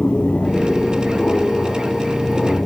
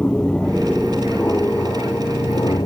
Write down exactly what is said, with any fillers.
(no speech)